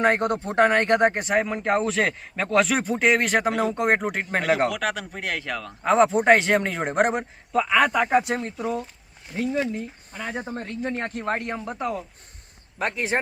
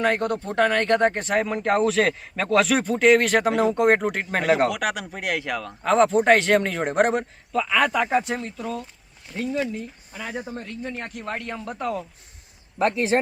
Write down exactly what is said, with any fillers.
નાખ્યો તો ફોટા નાખ્યા હતા કે સાહેબ મને કે આવું છે મેં કહું હજુ ફૂટે એવી છે તમને હું કહું એટલું ટ્રીટમેન્ટ લગાવો ફોટા તને પડ્યા છે આવા આવા ફોટા છે એમની જોડે બરાબર તો આ તાકાત છે મિત્રો રીંગણની અને આજે તમે રીંગણની આખી વાડી આમ બતાવો બાકી છે